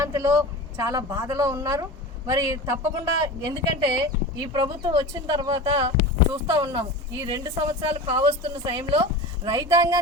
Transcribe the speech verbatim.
శాంతిలో చాలా బాధలో ఉన్నారు. మరి తప్పకుండా, ఎందుకంటే ఈ ప్రభుత్వం వచ్చిన తర్వాత చూస్తూ ఉన్నాము, ఈ రెండు సంవత్సరాలు కావస్తున్న సమయంలో రైతాంగాన్ని